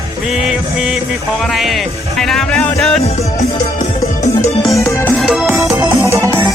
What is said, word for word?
มีมีมีของอะไรไอ้น้ำแล้วเดิน